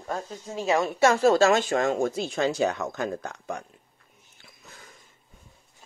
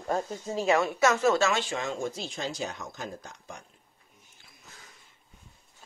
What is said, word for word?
啊，这是那个，当所以我当然会喜欢我自己穿起来好看的打扮。